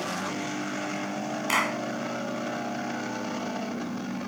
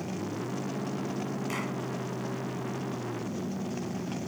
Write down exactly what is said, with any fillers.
(no speech)